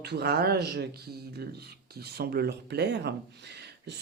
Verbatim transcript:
entourage qui, qui semble leur plaire.